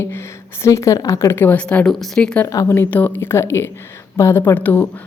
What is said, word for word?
శ్రీకర్ అక్కడికి వస్తాడు. శ్రీకర్ అవనితో ఇక బాధపడుతూ